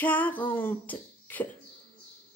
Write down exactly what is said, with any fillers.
quarante.